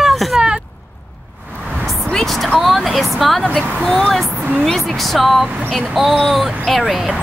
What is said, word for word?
Switched On is one of the coolest music shops in all area.